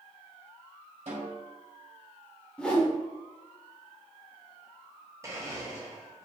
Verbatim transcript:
(no speech)